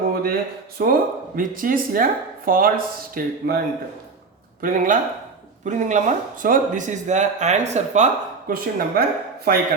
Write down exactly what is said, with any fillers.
போகுது. So which is a false statement. புரியுதுங்களா புரியுதுங்களாமா? So this is the answer for question number five.